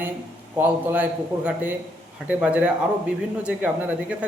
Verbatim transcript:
কলতলায়, পুকুরঘাটে, হাটে বাজারে, আরও বিভিন্ন জায়গায় আপনারা দেখে থাকবেন।